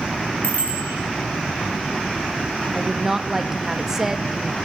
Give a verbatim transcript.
I would not like to have it said